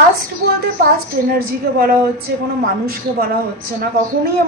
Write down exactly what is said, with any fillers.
past বলতে past এনার্জিকে বলা হচ্ছে, কোনো মানুষকে বলা হচ্ছে না, কখনোই